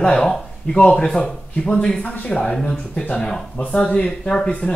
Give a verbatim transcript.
달라요. 이거 그래서 기본적인 상식을 알면 좋겠잖아요. 머사지 테라피스트는